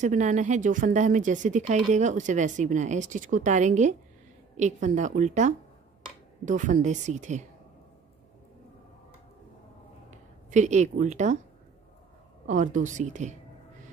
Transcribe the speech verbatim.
से बनाना है। जो फंदा हमें जैसे दिखाई देगा उसे वैसे ही बनाना है। स्टिच को उतारेंगे, एक फंदा उल्टा, दो फंदे सीधे, फिर एक उल्टा और दो सीधे।